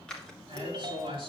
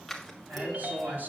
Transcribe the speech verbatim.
and so on and